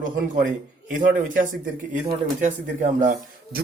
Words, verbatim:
গ্রহণ করে এই ধরনের ঐতিহাসিকদেরকে এই ধরনের ঐতিহাসিকদেরকে আমরা